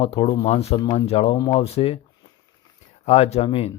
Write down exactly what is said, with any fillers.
થોડું માન સન્માન જાળવવામાં આવશે। આ જમીન